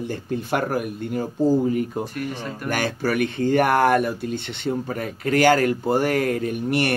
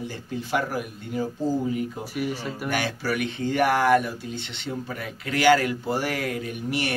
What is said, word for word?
el despilfarro del dinero público, sí, la desprolijidad, la utilización para crear el poder, el miedo.